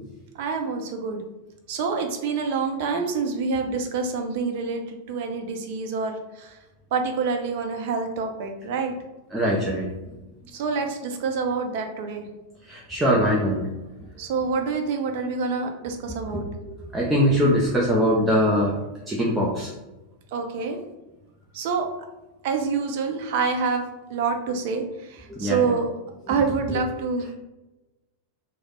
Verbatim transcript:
I am also good. So, it's been a long time since we have discussed something related to any disease or particularly on a health topic, right? Right, right. So, let's discuss about that today. Sure, why not? So, what do you think? What are we gonna discuss about? I think we should discuss about the chicken pox. Okay. So, as usual, I have lot to say. Yeah. So, I would love to.